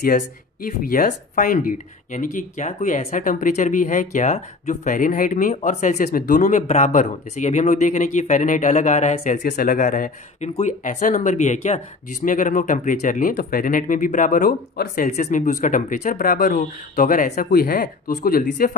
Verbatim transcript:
yes, if yes find it, यानी कि क्या कोई ऐसा टेम्परेचर भी है क्या जो फ़ारेनहाइट में और सेल्सियस में दोनों में बराबर हो। जैसे कि अभी हम लोग देख रहे हैं कि फ़ारेनहाइट अलग आ रहा है, सेल्सियस अलग आ रहा है, लेकिन कोई ऐसा नंबर भी है क्या जिसमें अगर हम लोग टेम्परेचर लें तो फ़ारेनहाइट में भी बराबर हो और सेल्सियस में भी उसका टेम्परेचर बराबर हो। तो अगर ऐसा कोई है तो उसको जल्दी से